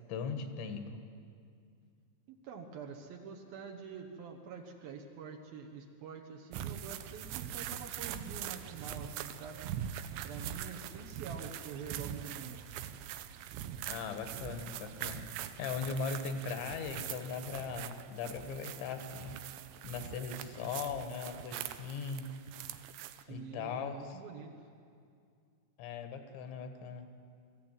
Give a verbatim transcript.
Bastante tempo. Então, cara, se você gostar de fa- praticar esporte, esporte assim, eu gosto é de fazer uma corridinha matinal, assim, sabe? Pra mim é essencial correr logo de manhã. Ah, bacana, bacana. É, onde eu moro tem praia, então dá pra, dá pra aproveitar, assim, nascer do sol, né, uma coisa assim e Sim, é tal. muito bonito. É, bacana, bacana.